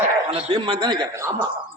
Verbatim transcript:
அந்த பீம் தான் கேட்கறேன். ஆமா